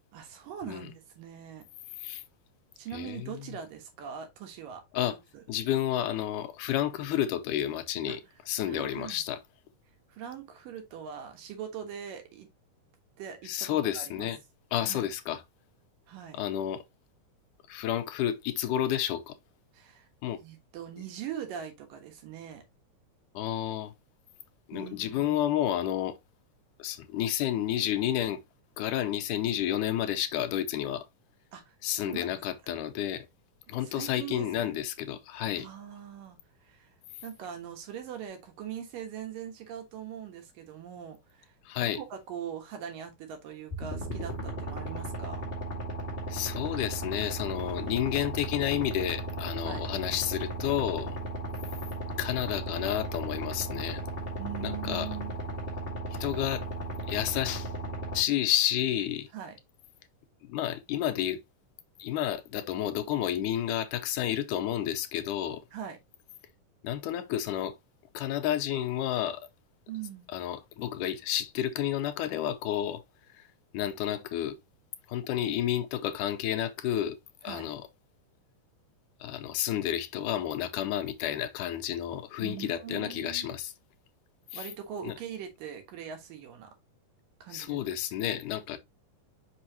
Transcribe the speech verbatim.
あ、そうなんですね。ちなみにどちらですか、都市は。あ、自分はあのフランクフルトという町に住んでおりました。フランクフルトは仕事で行って行ったことがあります。そうですね。あ、そうですか。はい。あのフランクフルトいつ頃でしょうか。もうえっとにじゅう代とかですね。ああ、なんか自分はもうあのにせんにじゅうにねんからにせんにじゅうよねんまでしかドイツには住んでなかったので、本当最近なんですけど、はい。あー、なんかあのそれぞれ国民性全然違うと思うんですけども、はい。どこがこう肌に合ってたというか好きだったっていうのはありますか？そうですね、その人間的な意味であのおはい。話しするとカナダかなと思いますね。うーなんかん。人が優しいし、はい。まあ今で言う今だともうどこも移民がたくさんいると思うんですけど、はい。なんとなくそのカナダ人はうん。あの僕が知ってる国の中ではこうなんとなく本当に移民とか関係なくあはい。のあの住んでる人はもう仲間みたいな感じのうー雰囲気だったような気がしん。ます。割とこうな受け入れてくれやすいような感じでそうすか？ですね、なんか